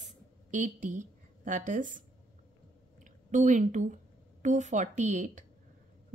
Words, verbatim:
eighty, that is two into two hundred forty-eight,